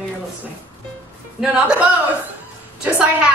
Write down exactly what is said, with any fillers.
You're listening. No, not both. Just I have.